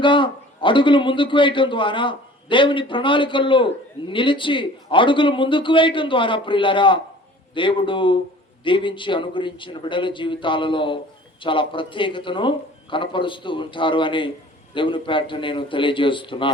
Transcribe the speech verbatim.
అడుగులు ముందుకు వేయటం ద్వారా, దేవుని ప్రణాళికల్లో నిలిచి అడుగులు ముందుకు వేయటం ద్వారా ప్రియులారా దేవుడు దీవించి అనుగ్రహించిన బిడ్డల జీవితాలలో చాలా ప్రత్యేకతను కనపరుస్తూ ఉంటారు అని దేవుని పేట నేను తెలియజేస్తున్నాను.